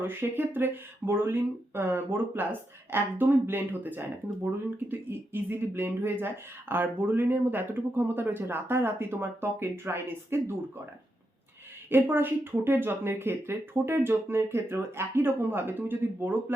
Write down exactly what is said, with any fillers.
সেক্ষেত্রে বোরোলিন বোরো প্লাস একদমই ব্লেন্ড হতে চায় না, কিন্তু বোরোলিন কিন্তু ইজিলি ব্লেন্ড হয়ে যায়। আর বোরোলিনের মধ্যে এতটুকু ক্ষমতা রয়েছে রাতারাতি তোমার ত্বকের ড্রাইনেসকে দূর করার। এরপর আসি ঠোঁটের যত্নের ক্ষেত্রে। ঠোঁটের যত্নের ক্ষেত্রেও একই রকম ভাবে তুমি যদি বোরো